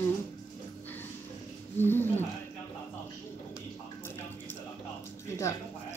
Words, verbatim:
嗯嗯，是的。